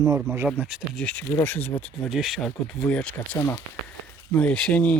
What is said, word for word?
Norma żadne czterdzieści groszy, złoty dwadzieścia, tylko dwójeczka cena na jesieni.